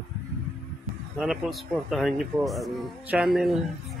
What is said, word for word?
Sana po supportahan niyo po ang channel